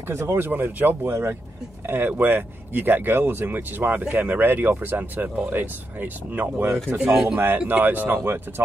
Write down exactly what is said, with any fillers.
because I've always wanted a job where I, uh, where you get girls in, which is why I became a radio presenter. But oh, it's it's not, not worked at all, mate. No, it's no. not worked at all.